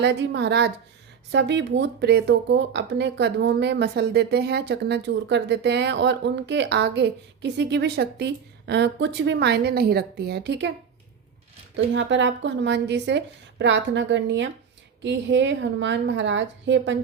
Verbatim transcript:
बालाजी महाराज सभी भूत प्रेतों को अपने कदमों में मसल देते हैं, चकनाचूर कर देते हैं और उनके आगे किसी की भी शक्ति कुछ भी मायने नहीं रखती है। ठीक है, तो यहाँ पर आपको हनुमान जी से प्रार्थना करनी है कि हे हनुमान महाराज, हे पंच